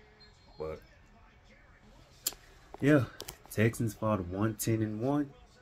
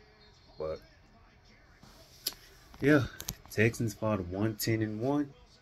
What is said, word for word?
But yeah, Texans fought one ten and one.